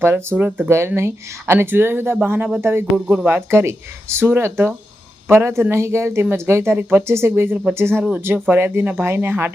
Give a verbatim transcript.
પરત સુરત ગયેલ નહીં અને જુદા જુદા બહાના બતાવી ગોળ ગોળ વાત કરી સુરત પરત નહીં ગયેલ તેમજ ગઈ તારીખ પચીસ એક બે હજાર પચીસના રોજ ફરિયાદીના ભાઈને હાર્ટ